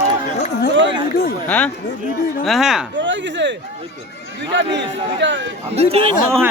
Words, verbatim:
হ্যাঁ হ্যাঁ হ্যাঁ